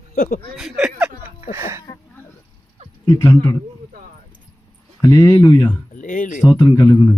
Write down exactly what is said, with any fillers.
ఇట్లా అంటాడు. హల్లెలూయా, స్తోత్రం కలుగును.